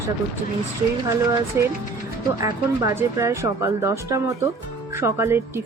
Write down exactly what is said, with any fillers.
আশা করছি নিশ্চয়ই ভালো আছেন। তো এখন বাজে প্রায় সকাল দশটা মতো। সকালের টিফিন